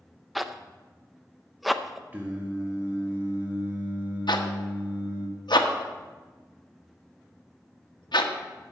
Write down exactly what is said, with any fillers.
(no speech)